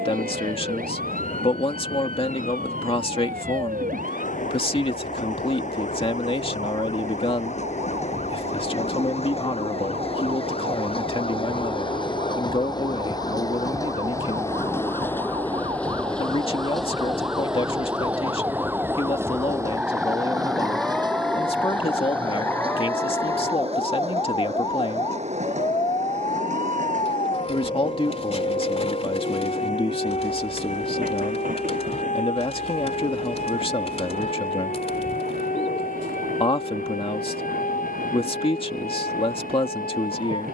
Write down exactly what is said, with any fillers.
demonstrations, but once more bending over the prostrate form, proceeded to complete the examination already begun. If this gentleman be honorable, he will decline attending my mother, and go away more willingly than he came. On reaching the outskirts of Poindexter's plantation, he left the lowlands of William Nevada, and spurred his old mare against the steep slope descending to the upper plain. There was all due politeness in Levi's way of inducing his sister to sit down, and of asking after the health of herself and her children. Often pronounced, with speeches less pleasant to his ear,